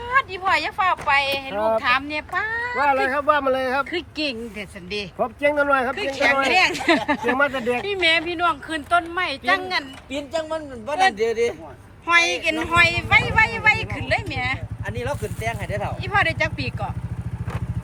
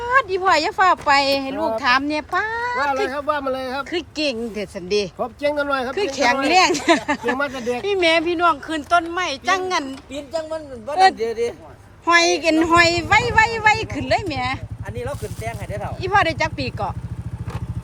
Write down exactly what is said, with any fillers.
ดีพ่ออย่าฝากไปให้ลูกถามเนี่ยป้าว่าอะไรครับว่ามาเลยครับคือเก่งเด็ดสันดีขอบเจ้งกันหน่อยครับคือแข็งแรงเก่งมากแต่เด็กพี่แม่พี่น้องคืนต้นไม้จังงันปีนจังมันว่าเดี๋ยวดิหอยกินหอยไว้ไว้ไว้ขึ้นเลยแม่อันนี้เราขึ้นแต้งให้ได้เท่าอีพ่อได้จักปีก่อ